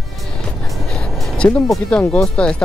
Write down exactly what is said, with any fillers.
Siendo un poquito angosta esta